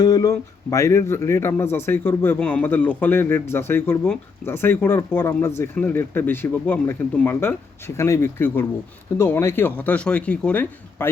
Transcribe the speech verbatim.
হলো বাইরের রেট আমরা যাচাই করব এবং আমাদের লোকালের রেট যাচাই করব। যাচাই করার পর আমরা যেখানে রেটটা বেশি পাবো আমরা কিন্তু মালটা সেখানেই বিক্রি করব। কিন্তু অনেকে হতাশ হয় কী করে,